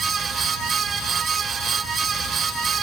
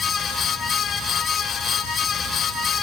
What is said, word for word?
(no speech)